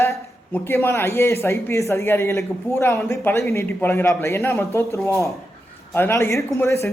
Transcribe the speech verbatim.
முக்கியமான IAS IPS அதிகாரிகளுக்கு பூரா வந்து பதவி நீட்டிப்பு வழங்குறாப்புல. ஏன்னா நம்ம தோற்றுருவோம், அதனால் இருக்கும்போதே செஞ்சு